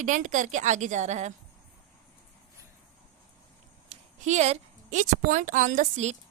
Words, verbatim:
Dent करके आगे जा रहा है। Here each point on the slit